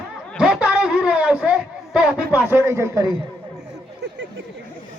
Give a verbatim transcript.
જો તારો હીરો આવશે તો આપણી પાછળ નહીં જઈ કરી